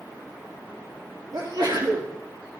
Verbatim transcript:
(no speech)